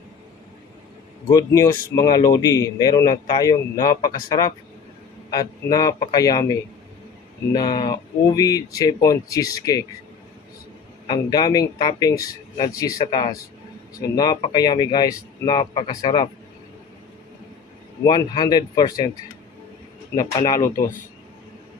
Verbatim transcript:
Good news mga Lodi, meron na tayong napakasarap at napakayami na ubi chiffon cheesecake. Ang daming toppings na cheese sa taas. So napakayami guys, napakasarap. one hundred percent na panalo to.